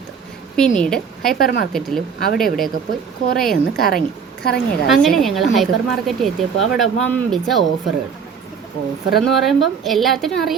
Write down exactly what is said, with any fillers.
പിന്നീട് ഹൈപ്പർ മാർക്കറ്റിലും അവിടെ ഇവിടെയൊക്കെ പോയി കുറേ ഒന്ന് കറങ്ങി കറങ്ങിയ കാര്യം. അങ്ങനെ ഞങ്ങൾ ഹൈപ്പർ മാർക്കറ്റിൽ എത്തിയപ്പോൾ അവിടെ വമ്പിച്ച ഓഫറുകൾ. ഓഫർ എന്ന് പറയുമ്പം എല്ലാത്തിനും അറിയാം.